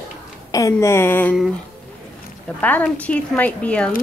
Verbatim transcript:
And then the bottom teeth might be a